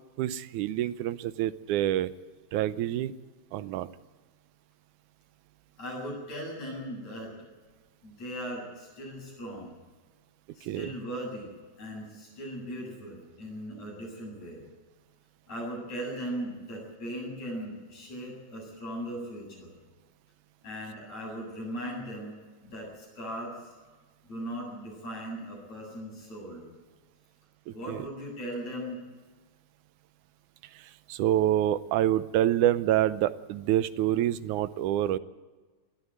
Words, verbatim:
who is healing from such a tra- tragedy or not? I would tell them that they are still strong, Okay. still worthy, and still beautiful in a different way. I would tell them that pain can shape a stronger future, and I would remind them that scars do not define a person's soul. What Okay. would you tell them? So I would tell them that the, their story is not over.